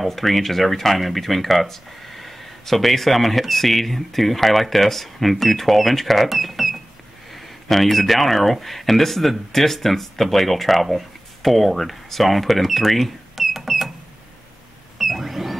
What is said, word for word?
three inches every time in between cuts. So basically I'm going to hit C to highlight this and do twelve inch cut. I'm going to use a down arrow, and this is the distance the blade will travel forward. So I'm going to put in three,